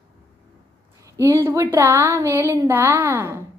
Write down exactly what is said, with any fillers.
ಇಳಿದ್ಬಿಟ್ರಾ ಮೇಲಿಂದ?